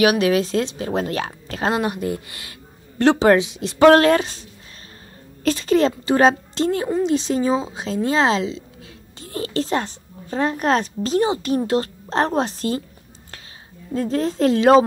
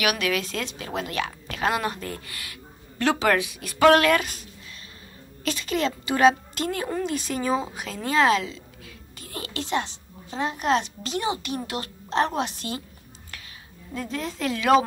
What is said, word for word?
de veces, pero bueno, ya, dejándonos de bloopers y spoilers, esta criatura tiene un diseño genial. Tiene esas franjas vino tintos, algo así, desde el lomo.